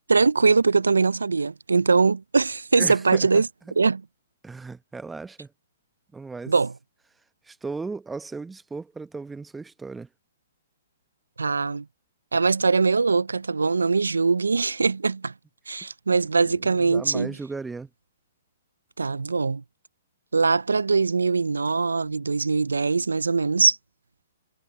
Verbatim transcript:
Tranquilo, porque eu também não sabia. Então, isso é parte da história. Relaxa, Bom, mas estou ao seu dispor para estar ouvindo sua história. tá. É uma história meio louca, tá bom? Não me julgue. Mas basicamente, Jamais julgaria. tá bom. Lá para dois mil e nove, dois mil e dez, mais ou menos,